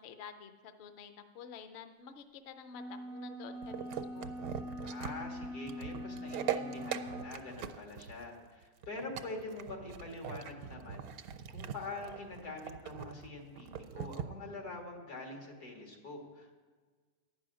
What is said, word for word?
Ilalim sa tunay na kulay na makikita ng mata kung nandoon ka mismo. Ah, sige. Ngayon mas naiintindihan ko na. Ganun pala siya. Pero pwede mo bang ipaliwanag naman kung paano ginagamit ng mga siyentipiko ang mga larawang galing sa telescope?